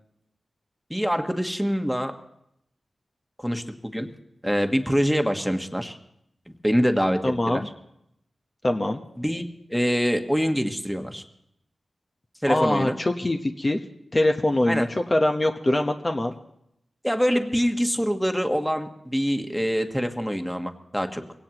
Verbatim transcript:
Bir arkadaşımla konuştuk bugün. Ee, bir projeye başlamışlar. Beni de davet ettiler. Tamam. Tamam. Bir e, oyun geliştiriyorlar. Telefon Aa, oyunu. çok iyi fikir. Telefon oyunu. Aynen. Çok aram yoktur ama tamam. Ya böyle bilgi soruları olan bir e, telefon oyunu ama daha çok.